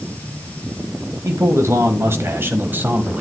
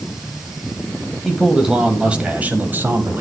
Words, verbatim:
He pulled his long mustache and looked somberly